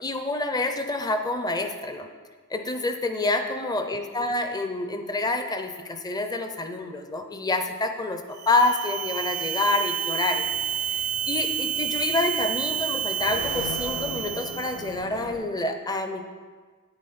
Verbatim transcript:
Y hubo una vez, yo trabajaba como maestra, ¿no? Entonces tenía como esta en entrega de calificaciones de los alumnos, ¿no? Y ya cita con los papás, quiénes iban a llegar y qué horario. Y y que yo iba de camino, me faltaban como cinco minutos para llegar al a mi